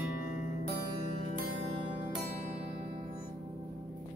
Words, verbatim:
(no speech)